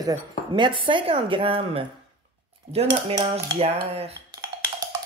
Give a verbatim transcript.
mettre cinquante grammes de notre mélange d'hier